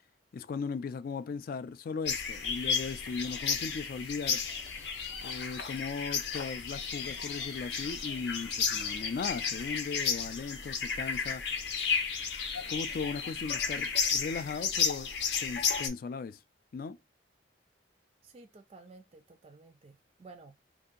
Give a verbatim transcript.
es cuando uno empieza como a pensar solo esto y luego esto y uno como que empieza a olvidar eh, como todas las fugas, por decirlo así, y pues no, no nada, se hunde o va lento, se cansa, como toda una cuestión de estar relajado pero tens- tenso a la vez, ¿no? Sí, totalmente, totalmente. Bueno.